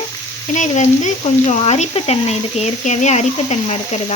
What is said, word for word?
ஏன்னா இது வந்து கொஞ்சம் அரிப்புத்தன்மை இதுக்கு இயற்கையாகவே அரிப்புத்தன்மை இருக்கிறதா